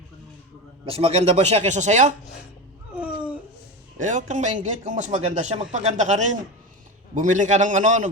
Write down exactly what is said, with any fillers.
Mas maganda ba siya kaysa sa'yo? Uh, eh, huwag kang mainggit. Kung mas maganda siya, magpaganda ka rin. Bumili ka ng ano,